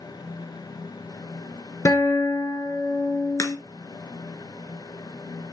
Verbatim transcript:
(no speech)